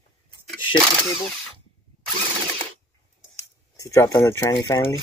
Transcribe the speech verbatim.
shipping cables to drop down the tranny family.